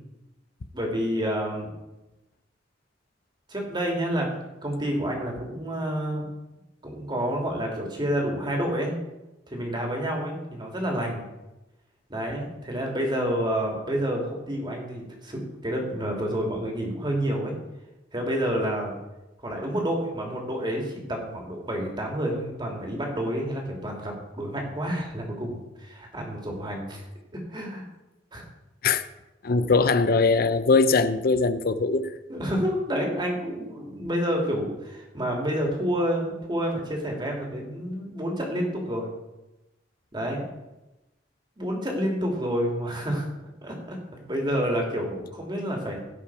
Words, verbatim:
Bởi vì ờ, trước đây nhé là công ty của anh là cũng ờ, cũng có gọi là kiểu chia ra đủ hai đội ấy, thì mình đá với nhau ấy thì nó rất là lành. Đấy, thế là bây giờ ờ, bây giờ công ty của anh thì thực sự cái đợt ờ, vừa rồi mọi người nghỉ cũng hơi nhiều ấy. Thế là bây giờ là còn lại đúng một đội, mà một đội đấy chỉ tầm khoảng độ bảy tám người, toàn phải đi bắt đối ấy. Thế là kiểu toàn gặp đối mạnh quá, là cuối cùng ăn một rổ hành. Ăn rổ hành rồi à, vơi dần vơi dần cầu thủ. Đấy anh cũng bây giờ kiểu mà bây giờ thua thua em phải chia sẻ với em là đến bốn trận liên tục rồi. Đấy, bốn trận liên tục rồi mà bây giờ là kiểu không biết là phải